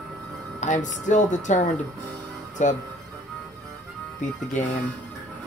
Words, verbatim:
I'm still determined to, to beat the game.